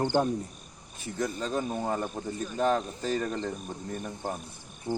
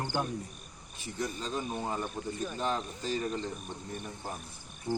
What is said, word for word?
Hutami. Sigat laga nonga la pada lipna ka tay raga leran badmi nang pam.